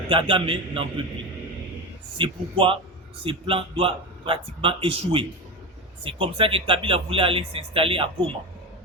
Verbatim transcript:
Kagame n'en peut plus. C'est pourquoi ce plan doit pratiquement échouer. C'est comme ça que Kabila voulait aller s'installer à Goma.